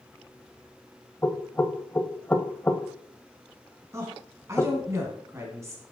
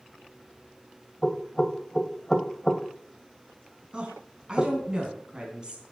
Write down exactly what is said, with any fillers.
Oh, I don't know, cried Miss